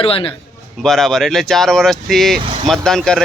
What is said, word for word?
કરવાના. બરાબર, એટલે ચાર વર્ષથી મતદાન કરી